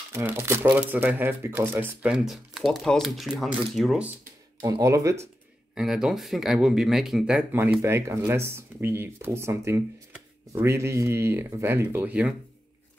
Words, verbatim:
uh, of the products that I have, because I spent four thousand three hundred euros on all of it. And I don't think I will be making that money back unless we pull something really valuable here.